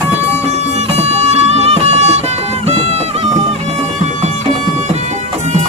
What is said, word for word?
(no speech)